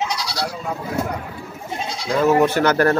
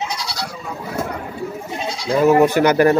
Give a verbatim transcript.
Nangungursin natin na